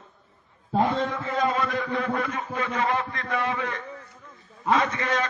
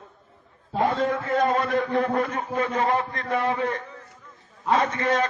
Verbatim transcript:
তাদেরকে আমাদেরকে উপযুক্ত জবাব দিতে হবে। আজকে